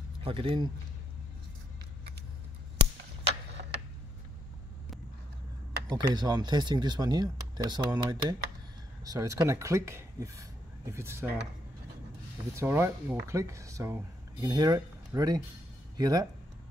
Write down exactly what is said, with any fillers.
plug it in. Okay, so I'm testing this one here, that solenoid there. So it's gonna click if if it's uh, if it's all right, it will click. So you can hear it. Ready? Hear that?